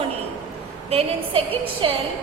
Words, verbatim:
only. Then in second shell